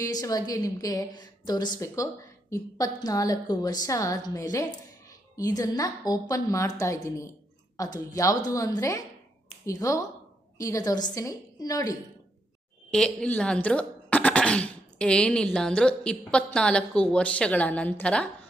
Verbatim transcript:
ವಿಶೇಷವಾಗಿ ನಿಮಗೆ ತೋರಿಸ್ಬೇಕು. ಇಪ್ಪತ್ನಾಲ್ಕು ವರ್ಷ ಆದಮೇಲೆ ಇದನ್ನು ಓಪನ್ ಮಾಡ್ತಾ ಇದ್ದೀನಿ. ಅದು ಯಾವುದು ಅಂದರೆ ಈಗೋ ಈಗ ತೋರಿಸ್ತೀನಿ ನೋಡಿ. ಏನಿಲ್ಲ ಅಂದರೂ ಏನಿಲ್ಲ ಅಂದರೂ ಇಪ್ಪತ್ನಾಲ್ಕು ವರ್ಷಗಳ ನಂತರ